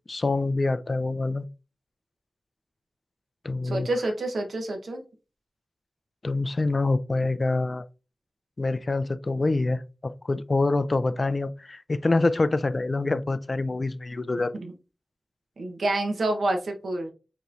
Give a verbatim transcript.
Song भी आता है वो वाला। तो सोचो सोचो सोचो सोचो। तुमसे ना हो पाएगा। मेरे ख्याल से तो वही है। अब कुछ और हो तो पता नहीं। अब इतना सा छोटा सा डायलॉग है, बहुत सारी मूवीज में यूज हो जाता है। Gangs of Wasseypur.